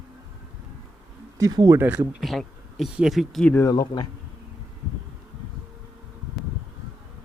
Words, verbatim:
ที่พูดอะคือแฮงไอ้เคียทวิกกี้ในนรกนะ